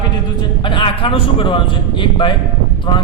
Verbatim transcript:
આપી દીધું છે અને આખાનું શું કરવાનું છે? એક બાય ત્રણ